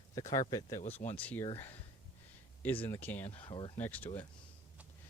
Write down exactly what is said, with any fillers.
the carpet that was once here is in the can, or next to it.